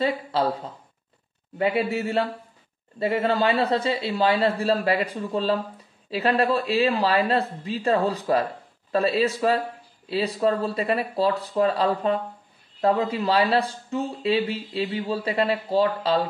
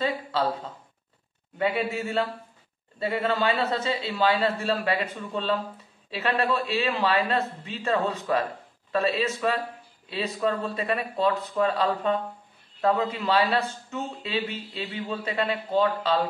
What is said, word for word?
সেক alpha, bracket দিয়ে দিলাম। দেখো এখানে মাইনাস আছে, এই মাইনাস দিলাম, ব্র্যাকেট শুরু করলাম। এখানে দেখো এ মাইনাস বি তার হোল স্কোয়ার, তাহলে এ স্কোয়ার, এ স্কোয়ার বলতে এখানে কট স্কোয়ার আলফা, তারপর কি minus two A B, A B বলতে এখানে কট আলফা